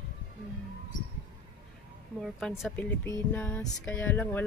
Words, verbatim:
More fun sa Pilipinas, kaya lang wala